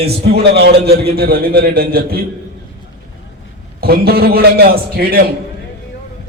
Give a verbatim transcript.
SP కూడా రావడం జరిగింది రవీందర్ రెడ్డి అని చెప్పి కొందూరుగూడంగా స్టేడియం